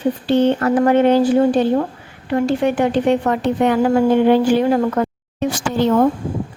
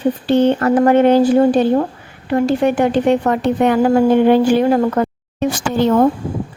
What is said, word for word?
Fifty அந்த மாதிரி ரேஞ்ச்லேயும் தெரியும். Twenty five thirty five forty five அந்த மாதிரி ரேஞ்ச்லேயும் நமக்கு வந்து வேவ்ஸ் தெரியும்.